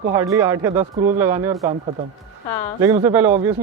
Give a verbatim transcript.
को हार्डली आठ या दस क्रूज लगाने और काम खत्म। हाँ। लेकिन उससे पहले ऑब्वियसली